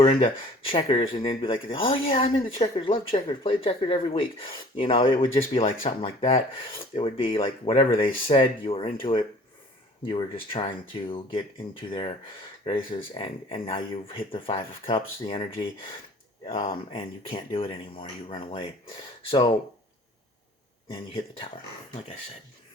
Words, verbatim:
we're into checkers, and they'd be like, oh yeah, I'm into checkers, love checkers, play checkers every week. You know, it would just be like something like that. It would be like whatever they said, you were into it. You were just trying to get into their graces, and, and now you've hit the Five of Cups, the energy, um, and you can't do it anymore. You run away. So, and you hit the Tower, like I said.